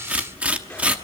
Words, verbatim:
(no speech)